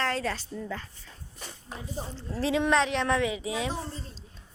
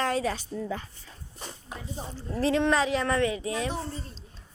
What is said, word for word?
Aydı aslında. Benim Meryem'e verdim.